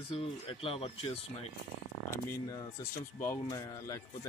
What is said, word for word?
ఎట్లా వర్క్ చేస్తున్నాయి, I mean systems బాగున్నాయా లేకపోతే